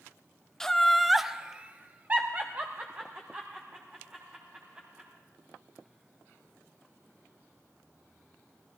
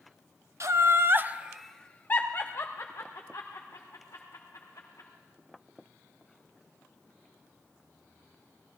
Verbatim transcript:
(no speech)